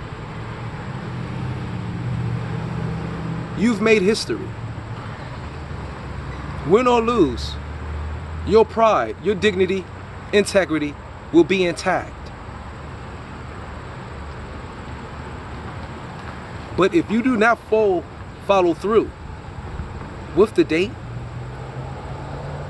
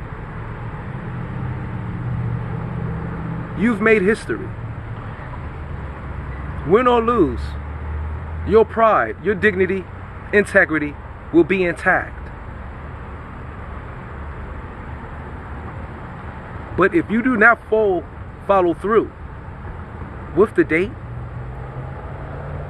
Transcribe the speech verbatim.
You've made history. Win or lose, your pride, your dignity, integrity will be intact. But if you do not follow, follow through with the date,